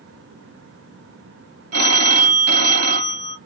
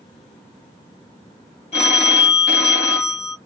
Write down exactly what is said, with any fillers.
(no speech)